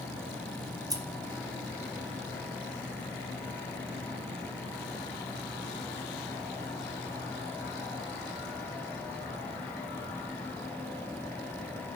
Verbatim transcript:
(no speech)